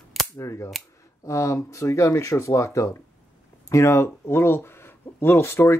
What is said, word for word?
There you go. Um, so you got to make sure it's locked up. You know, a little, little story